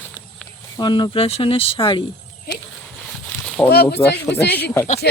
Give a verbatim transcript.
অন্নপ্রাশনের sari, অন্নপ্রাশনের sari.